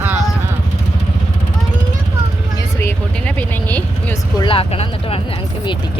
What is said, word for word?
ആ ആ ഇനി ശ്രീകുട്ടിനെ പിന്നെ ഇനി ന്യൂ സ്കൂളിലാക്കണം. എന്നിട്ട് വേണം ഞങ്ങൾക്ക് വീട്ടിലേക്ക്